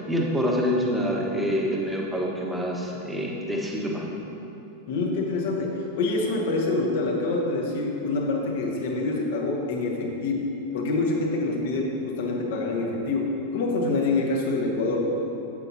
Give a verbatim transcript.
y él podrá seleccionar eh, el medio de pago que más eh, te sirva. Mm, qué interesante. Oye, eso me parece brutal. Acabas de decir una parte que decía medios de pago en efectivo, porque hay mucha gente que nos pide justamente pagar en efectivo. ¿Cómo funcionaría en el caso del Ecuador?